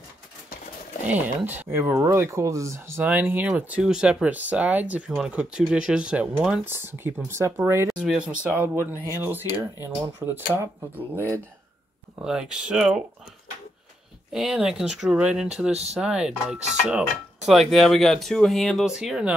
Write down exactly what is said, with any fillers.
And we have a really cool design here with two separate sides if you want to cook two dishes at once and keep them separated. We have some solid wooden handles here and one for the top of the lid, like so. And I can screw right into this side, like so. Just like that, we got two handles here. Now